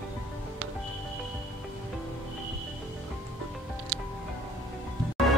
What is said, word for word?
(no speech)